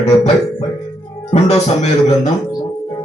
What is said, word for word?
రెండో సమూయేలు గ్రంథం